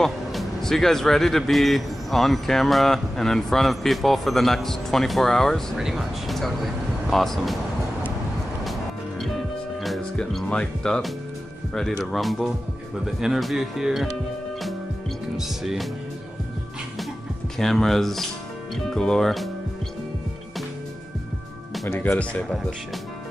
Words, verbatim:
So you guys ready to be on camera and in front of people for the next twenty-four hours? Pretty much, totally. Awesome. Alright, so Harry's getting mic'd up, ready to rumble with the interview here. You can see cameras galore. What do you got to say about this shit?